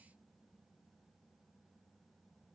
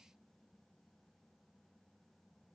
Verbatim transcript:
(no speech)